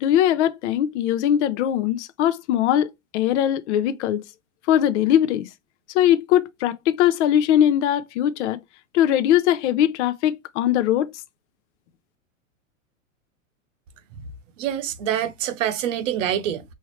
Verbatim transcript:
Do you ever think using the drones or small aerial vehicles for the deliveries? So it could practical solution in the future to reduce the heavy traffic on the roads? Yes, that's a fascinating idea.